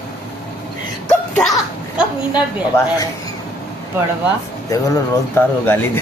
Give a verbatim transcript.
कुत्ता कमीना बेटा है पड़वा देखो लो रोज तारो गाली